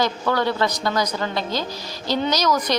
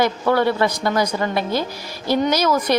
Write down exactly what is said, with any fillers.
എപ്പോഴും ഒരു പ്രശ്നം എന്ന് വെച്ചിട്ടുണ്ടെങ്കിൽ ഇന്ന് യൂസ് ചെയ്ത്